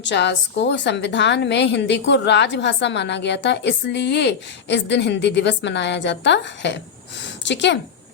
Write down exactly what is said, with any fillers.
उनचास को संविधान में हिंदी को राजभाषा माना गया था, इसलिए इस दिन हिंदी दिवस मनाया जाता है। ठीक है।